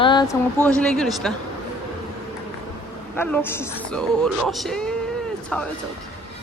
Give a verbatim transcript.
아 정말 부어실 애교리시다. 나 러시소 러시 자외적